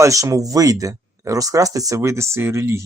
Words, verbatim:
подальшому вийде, розкрасти це вийде з цієї релігії.